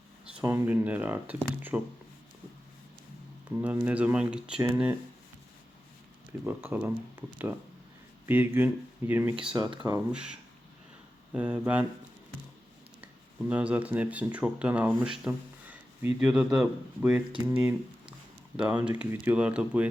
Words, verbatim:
Son günleri artık çok. Bunların ne zaman gideceğini bir bakalım. Burada bir gün yirmi iki saat kalmış. Ee, ben bunların zaten hepsini çoktan almıştım. Videoda da bu etkinliğin, daha önceki videolarda bu